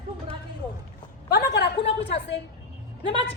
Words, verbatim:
Bana gara kuna kucha se. Ne ma